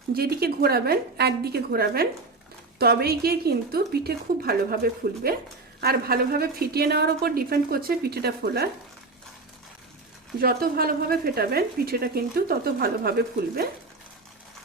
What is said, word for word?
যেদিকে ঘোরাবেন একদিকে ঘোরাবেন, তবেই গিয়ে কিন্তু পিঠে খুব ভালোভাবে ফুলবে। আর ভালোভাবে ফিটিয়ে নেওয়ার উপর ডিপেন্ড করছে পিঠেটা ফোলার। যত ভালোভাবে ফেটাবেন পিঠেটা কিন্তু তত ভালোভাবে ফুলবে।